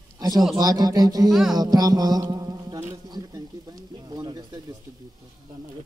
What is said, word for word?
अच्छा, वाटर टैंकी फ्रॉम